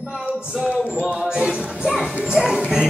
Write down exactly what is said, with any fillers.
Clouds are white.